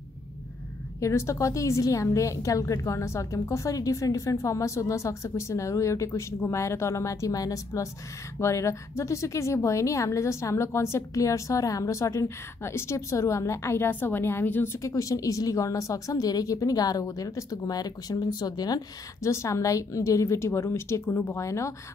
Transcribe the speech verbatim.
हेर्नुस् त कति इजिली हामीले क्याल्कुलेट गर्न सक्यौं कसरी डिफ्रेन्ट डिफ्रेन्ट फर्ममा सोध्न सक्छ क्वेशनहरु एउटै क्वेशन घुमाएर तल माथि माइनस प्लस गरेर जतिसुकै जे भयो नि हामीले जस्ट हाम्रो कन्सेप्ट क्लियर छ र हाम्रो सर्टेन स्टेप्सहरु हामीलाई आइरा छ भने हामी जुनसुकै क्वेशन इजिली गर्न सक्छौं धेरै के पनि गाह्रो हुँदैन त्यस्तो घुमाएर क्वेशन पनि सोध्दैनन् जस्ट हामीलाई डेरिभेटिभहरु मिस्टेक हुनु भएन